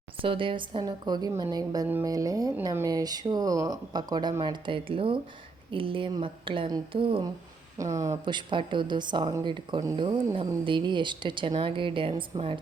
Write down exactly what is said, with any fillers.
So ದೇವಸ್ಥಾನಕ್ಕೆ ಹೋಗಿ ಮನೆಗೆ ಬಂದಮೇಲೆ ನಮ್ಮ ಯಶು ಪಕೋಡ ಮಾಡ್ತಾಯಿದ್ಲು. ಇಲ್ಲಿ ಮಕ್ಕಳಂತೂ ಪುಷ್ಪ ಟೂದು ಸಾಂಗ್ ಹಿಡ್ಕೊಂಡು ನಮ್ಮ ದಿವಿ ಎಷ್ಟು ಚೆನ್ನಾಗಿ ಡ್ಯಾನ್ಸ್ ಮಾಡ್ತಾ